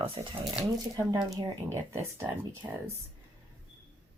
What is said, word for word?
else I tell you, I need to come down here and get this done because